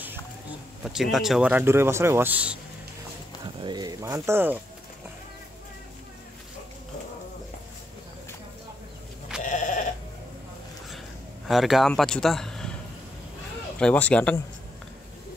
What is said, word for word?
Pecinta Jawa randur ya, Bos Rewas. Mantep. Harga empat juta. Rewas ganteng.